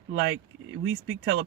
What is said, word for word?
Like, we speak telepathy.